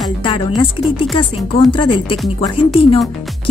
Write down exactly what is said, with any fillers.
Saltaron las críticas en contra del técnico argentino,